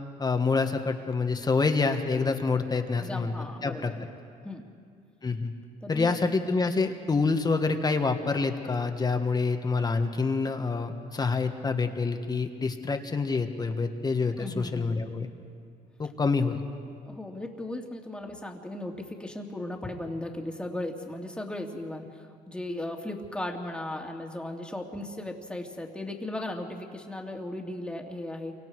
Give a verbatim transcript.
अ, मुळासकट म्हणजे सवय जी असते एकदाच मोडता येत नाही असं एकदम म्हणतात, हां, त्या हो. प्रकारचं. हं. हं, हं. तर तर मग यासाठी तुम्ही असे टूल्स वगैरे काही वापरलेत का? ज्यामुळे तुम्हाला आणखीन अ, सहायता भेटेल, की डिस्ट्रॅक्शन जे येतोय, व्यत्यय जे येतोय हं, हं, सोशल हं. मीडियामुळे, तो कमी होईल? हो, म्हणजे टूल्स म्हणजे तुम्हाला मी सांगते, मी नोटिफिकेशन पूर्णपणे बंद केले सगळेच, म्हणजे सगळेच इव्हन जे अ, Flipkart म्हणा, Amazon जे शॉपिंग्सचे वेबसाईट्स आहेत, ते देखील बघा ना नोटिफिकेशन आलं एवढी डील आहे, हे आहे.